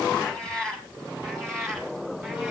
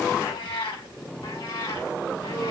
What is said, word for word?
(no speech)